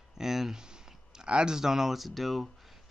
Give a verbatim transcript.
and I just don't know what to do.